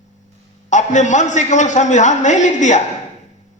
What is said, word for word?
अपने मन से केवल संविधान नहीं लिख दिया,